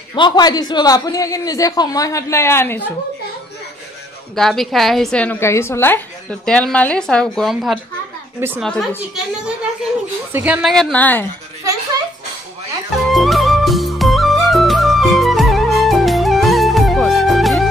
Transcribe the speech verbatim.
মই খুৱাই দিছো ৰবা আপুনি হেকিন নিজে সময়ত লাই আনিছো গা বিখাই আহিছে এনো গাড়ী চলাই তো তেল মালিছ আৰু গৰম ভাত বিছনাতে দিছো চিকেন নাগেট নাই